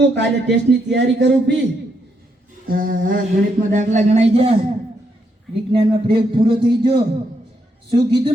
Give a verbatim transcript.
કાલે ટેસ્ટની તૈયારી કરું પી ગણિતમાં દાખલા ગણાઈ જા વિજ્ઞાનમાં પ્રયોગ પૂરો થઈ ગયો શું કીધું